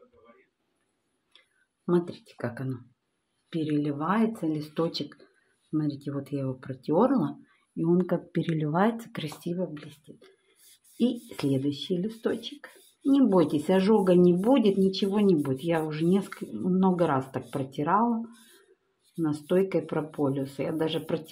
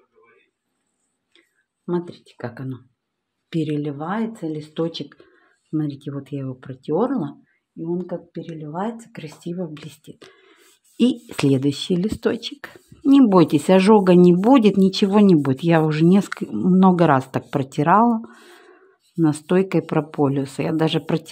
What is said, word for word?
Смотрите, как оно переливается, листочек. Смотрите, вот я его протерла, и он как переливается, красиво блестит. И следующий листочек. Не бойтесь, ожога не будет, ничего не будет. Я уже несколько, много раз так протирала настойкой прополиуса. Я даже протирала.